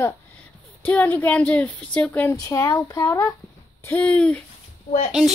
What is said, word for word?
two hundred grams of Silk Room Chow powder, two in